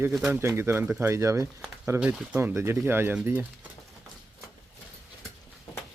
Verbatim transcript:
ਕਿ ਤੁਹਾਨੂੰ ਚੰਗੀ ਤਰ੍ਹਾਂ ਦਿਖਾਈ ਜਾਵੇ, ਪਰ ਵਿੱਚ ਧੁੰਦ ਜਿਹੜੀ ਆ ਜਾਂਦੀ ਹੈ।